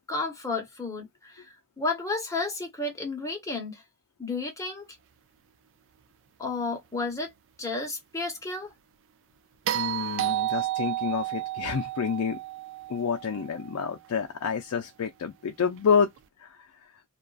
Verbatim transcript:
Comfort food. What was her secret ingredient? Do you think? Or was it just pure skill? Mm, just thinking of it kept bringing water in my mouth. Uh, I suspect a bit of both.